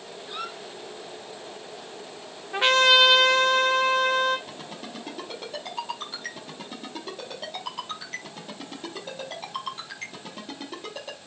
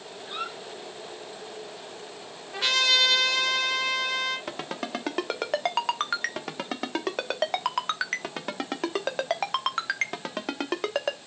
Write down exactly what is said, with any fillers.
(no speech)